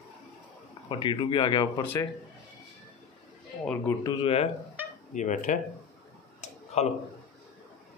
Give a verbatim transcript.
और टीटू भी आ गया ऊपर से, और गुट्टू जो है ये बैठे। खा लो।